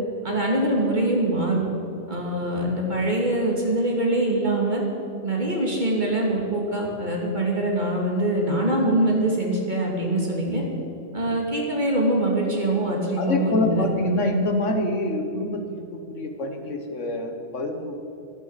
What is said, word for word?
அந்த அணுகுற முறையும் மாறும். ஆ அந்த பழைய சிந்தனைகளே இல்லாம, நெறைய விஷயங்கள முற்போக்கா அதாவது பணிகள நான் வந்து நானா முன் வந்து செஞ்சுட்டேன் அப்படின்னு சொன்னீங்க. ஆ கேட்கவே ரொம்ப மகிழ்ச்சியாவும், ஆச்சரியமாவும் அதேபோல இருந்தது. பார்த்தீங்கன்னா, இந்த மாரி குடும்பத்தில் இருக்கக்கூடிய பணிகளை செ பகிர்ந்து